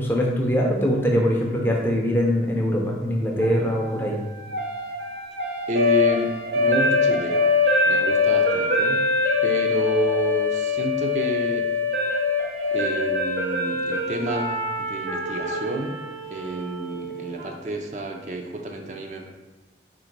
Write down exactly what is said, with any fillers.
¿Solo estudiar o te gustaría, por ejemplo, quedarte a vivir en, en Europa, en Inglaterra o por ahí? Eh, me gusta Chile, me gusta bastante, pero siento que en, en temas de investigación, en, en la parte esa que justamente a mí me,